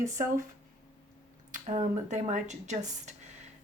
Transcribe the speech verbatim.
yourself. Um, they might just